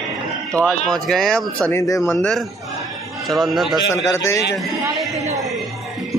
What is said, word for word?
तो आज पहुंच गए हैं अब शनिदेव मंदिर। चलो अंदर दर्शन करते हैं।